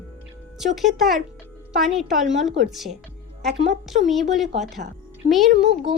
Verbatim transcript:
চোখে তার পানি টলমল করছে। একমাত্র মেয়ে বলে কথা। মেয়ের মুখ